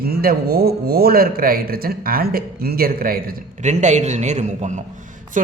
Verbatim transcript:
இந்த ஓ ஓவில் இருக்கிற hydrogen and இங்கே இருக்கிற ஹைட்ரஜன் ரெண்டு ஹைட்ரஜனையும் ரிமூவ் பண்ணணும். ஸோ